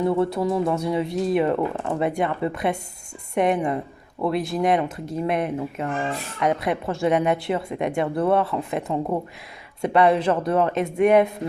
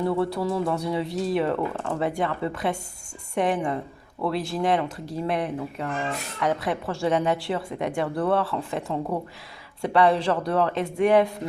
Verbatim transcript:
Nous retournons dans une vie, euh, on va dire, à peu près saine, originelle, entre guillemets, donc euh, après proche de la nature, c'est-à-dire dehors, en fait, en gros. C'est pas genre dehors S D F,